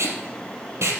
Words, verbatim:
(no speech)